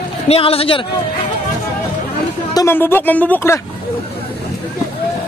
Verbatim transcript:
Ini yang alas aja. Tuh membubuk, membubuk dah.